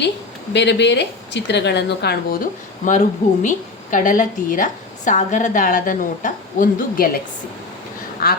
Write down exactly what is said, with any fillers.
ಇಲ್ಲಿ ಬೇರೆ ಬೇರೆ ಚಿತ್ರಗಳನ್ನು ಕಾಣಬಹುದು. ಮರುಭೂಮಿ, ಕಡಲ ತೀರ, ಸಾಗರದಾಳದ ನೋಟ, ಒಂದು ಗ್ಯಾಲಕ್ಸಿ.